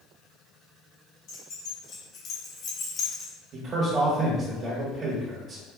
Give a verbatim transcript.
He cursed all things, the devil petty curse.